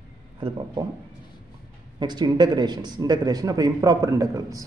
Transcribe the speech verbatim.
அது பார்ப்போம். Next integrations integration அப்புறம் இம்ப்ராப்பர் இன்டகிரல்ஸ்.